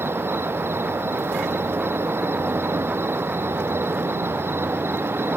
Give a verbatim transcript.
(no speech)